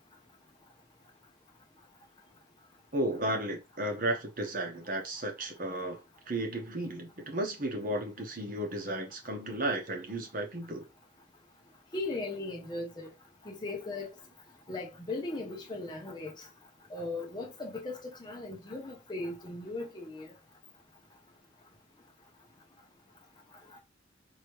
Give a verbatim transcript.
Oh, garlic, uh, graphic design. That's such a creative field. It must be rewarding to see your designs come to life and used by people. He really enjoys it. He says it's like building a visual language. Uh, what's the biggest challenge you have faced in your career?